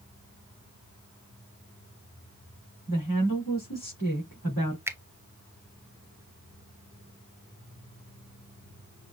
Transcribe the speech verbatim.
The handle was a stick about